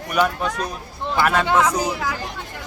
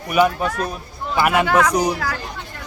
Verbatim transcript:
फुलांपासून पानांपासून